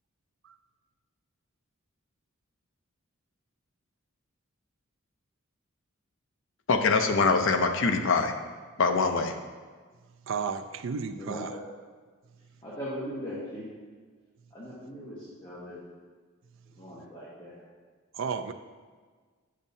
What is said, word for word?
Okay, that's the one I was thinking about, Cutie Pie by One Way. Ah, uh, Cutie Pie. I never knew that, Keith. I never knew it sounded on it like that. Oh, man.